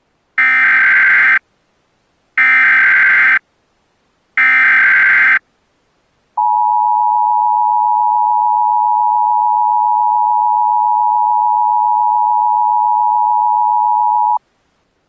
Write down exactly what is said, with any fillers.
(no speech)